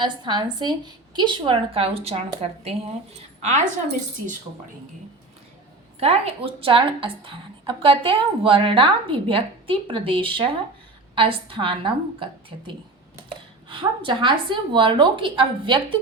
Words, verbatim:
स्थान से किस वर्ण का उच्चारण करते हैं, आज हम इस चीज़ को पढ़ेंगे। क्या है उच्चारण स्थान। अब कहते हैं वर्णाभिव्यक्ति प्रदेशः स्थानम कथ्यते। हम जहाँ से वर्णों की अभिव्यक्ति